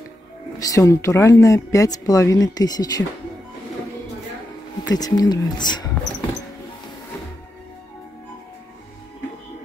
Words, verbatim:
Все натуральное, пять с половиной тысячи. Вот эти мне нравятся.